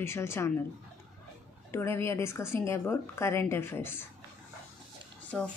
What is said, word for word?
channel. Today we are discussing about current affairs. So